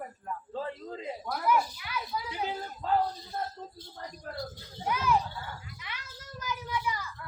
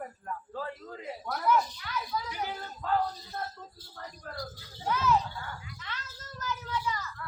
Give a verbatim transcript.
இவரு